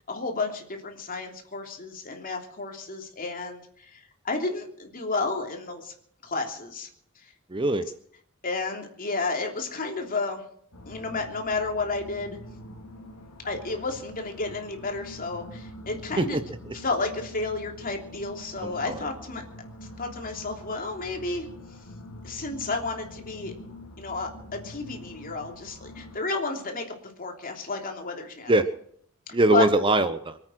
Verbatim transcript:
a whole bunch of different science courses and math courses, and I didn't do well in those classes. Really? And yeah, it was kind of a, you know, no matter what I did, I, it wasn't going to get any better. So it kind of felt like a failure type deal. So I thought to my, thought to myself, well, maybe since I wanted to be, you know, a, a T V meteorologist, like, the real ones that make up the forecast, like on the Weather Channel. Yeah. Yeah, the ones that But lie all the time.